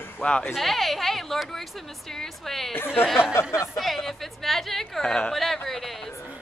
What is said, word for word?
Wow. Is hey, hey, Lord works in mysterious ways. And say if it's magic or whatever it is.